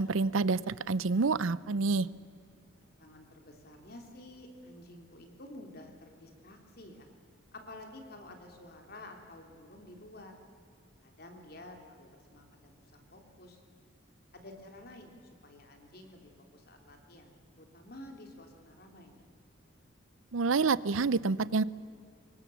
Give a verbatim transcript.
Perintah dasar ke anjingmu apa nih? Tantangan terbesarnya sih anjingku itu mudah terdistraksi ya. Apalagi kalau ada suara atau burung di luar. Kadang dia terlalu bersemangat dan susah fokus. Ada cara lain supaya anjing lebih fokus saat latihan, terutama di suasana ramai. Mulai latihan di tempat yang